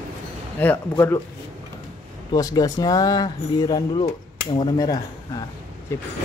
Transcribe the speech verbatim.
Ayo buka dulu tuas gasnya, di run dulu yang warna merah. Nah, sip.